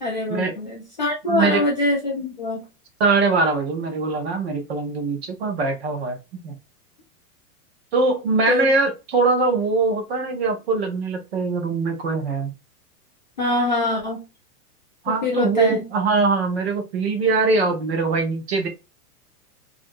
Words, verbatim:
अरे मैं बाप रे! साढ़े मेरे बारह बजे ऐसे हुआ? साढ़े बारह बजे मेरे को लगा मेरी पलंग के नीचे कोई बैठा हुआ है, ठीक है। तो तो मैंने यार थोड़ा सा वो होता है ना कि आपको लगने लगता है कि रूम में कोई है। हाँ, हाँ, तो हाँ फील तो होता वो, है। हाँ हाँ मेरे को फील भी आ रही है और मेरे को भाई नीचे